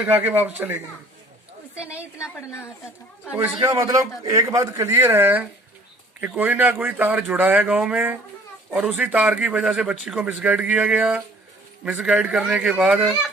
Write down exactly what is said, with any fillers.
खा के वापस चले गए। उससे नहीं इतना पढ़ना आता था। तो इसका मतलब एक बात क्लियर है कि कोई ना कोई तार जुड़ा है गांव में और उसी तार की वजह से बच्ची को मिसगाइड किया गया। मिसगाइड करने के बाद